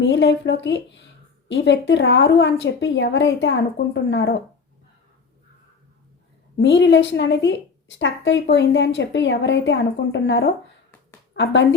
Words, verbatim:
మీ లైఫ్లోకి ఈ వ్యక్తి రారు అని చెప్పి ఎవరైతే అనుకుంటున్నారో, మీ రిలేషన్ అనేది స్టక్ అయిపోయింది అని చెప్పి ఎవరైతే అనుకుంటున్నారో ఆ బంది